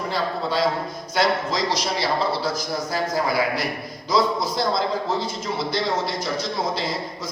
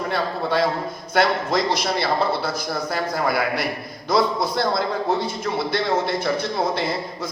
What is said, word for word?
मैंने आपको बताया हूँ सेम वही क्वेश्चन यहाँ पर उधर सेम सेम आ जाए नहीं दोस्त। उससे हमारे पास कोई भी चीज जो मुद्दे में होते हैं, चर्चित में होते हैं,